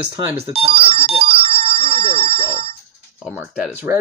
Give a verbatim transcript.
This time is the time that I do this. See, there we go. I'll mark that as red.